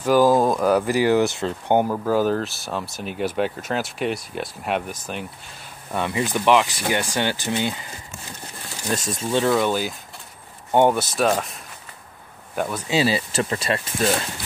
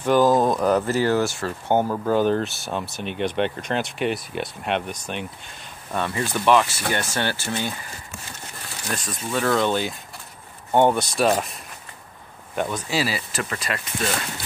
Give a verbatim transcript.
Fill uh, video is for Palmer Brothers. I'm sending you guys back your transfer case. You guys can have this thing. Um, here's the box. You guys sent it to me. This is literally all the stuff that was in it to protect the